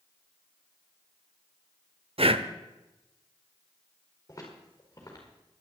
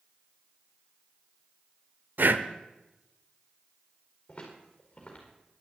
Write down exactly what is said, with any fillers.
(no speech)